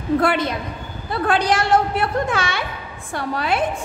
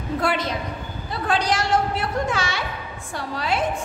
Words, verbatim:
ઘડિયાળ. તો ઘડિયાળનો ઉપયોગ શું થાય? સમય